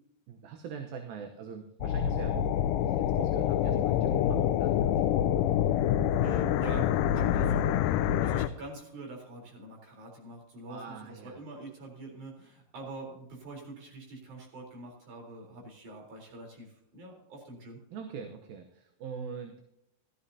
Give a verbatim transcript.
Hm, hast du denn, sage ich mal also, wahrscheinlich hast du ja, wie ich jetzt rausgehört habe, erst praktisch gemacht und dann Ähm, ja, schon davor. Also, ich habe ganz früher davor habe ich halt noch mal Karate gemacht, so Laufen und so, Ah, das war ja. immer etabliert, ne? Aber bevor ich wirklich richtig Kampfsport gemacht habe, habe ich ja war ich relativ, ja, oft im Gym. Okay, okay. Und